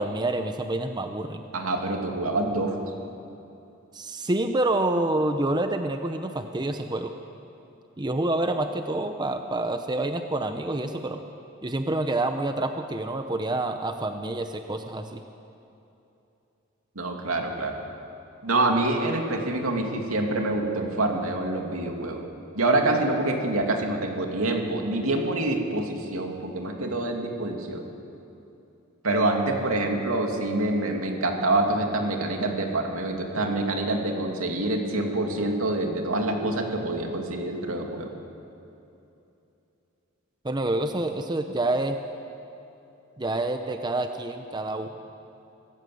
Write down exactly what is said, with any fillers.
Mira, a mí esas vainas me aburren. Ajá, pero tú jugabas Dofus. Sí, pero yo le terminé cogiendo fastidio a ese juego. Y yo jugaba era más que todo para hacer vainas con amigos y eso, pero yo siempre me quedaba muy atrás porque yo no me ponía a, a farmear y hacer cosas así. No, claro, claro. No, a mí en específico, a mí sí siempre me gustó el farmeo en los videojuegos. Y ahora casi no, porque es que ya casi no tengo tiempo, ni tiempo ni disposición, porque más que todo es disposición. Pero antes, por ejemplo, sí me, me, me encantaba todas estas mecánicas de farmeo y todas estas mecánicas de conseguir el cien por ciento de, de todas las cosas que podía conseguir dentro del juego. Bueno, creo que eso, eso ya es, ya es de cada quien, cada uno.